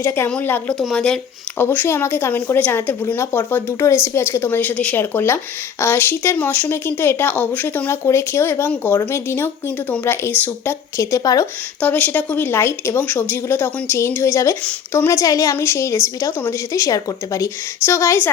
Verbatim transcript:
এটা কেমন লাগলো তোমাদের অবশ্যই আমাকে কমেন্ট করে জানাতে ভুলো না। পরপর দুটো রেসিপি আজকে তোমাদের সাথে শেয়ার করলাম। শীতের মরশুমে কিন্তু এটা অবশ্যই তোমরা করে খেও এবং গরমের দিনেও কিন্তু তোমরা এই স্যুপটা খেতে পারো, তবে সেটা খুবই লাইট এবং সবজিগুলো তখন চেঞ্জ হয়ে যাবে। তোমরা চাইলে আমি সেই রেসিপিটাও তোমাদের সাথে শেয়ার করতে পারি। So guys